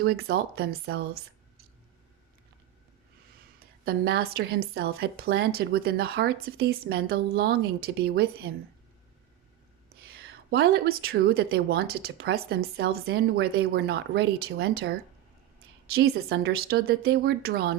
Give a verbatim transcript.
to exalt themselves. The Master himself had planted within the hearts of these men the longing to be with him. While it was true that they wanted to press themselves in where they were not ready to enter, Jesus understood that they were drawn